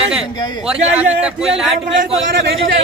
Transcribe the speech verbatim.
और ये अभी तक कोई लाइट